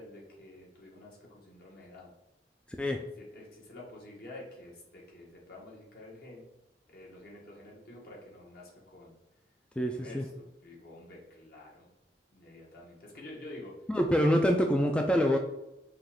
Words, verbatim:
de que tu hijo nazca con síndrome de Down. Sí. Si- Existe la posibilidad de que, es- de que se pueda modificar el gen, eh, los genes, los genes de tu hijo para que no nazca con, Sí, sí, con sí. esto. Yo digo, hombre, claro, inmediatamente. Es que yo, yo digo, No, pero no tanto como un catálogo.